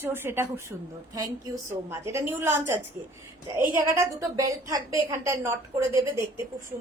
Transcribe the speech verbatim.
তো সেটা খুব সুন্দর, থ্যাংক ইউ সো মাচ। এটা নিউ লঞ্চ আজকে। এই জায়গাটা দুটো বেল্ট থাকবে, এখানটায় নট করে দেবে, দেখতে খুব সুন্দর।